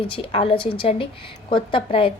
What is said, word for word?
గురించి ఆలోచించండి. కొత్త ప్రయత్నం